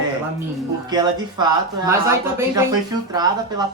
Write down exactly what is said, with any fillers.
ela minta. Porque ela de fato, é Mas aí também que já vem... foi filtrada pela